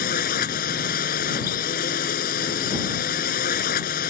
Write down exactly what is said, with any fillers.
(no speech)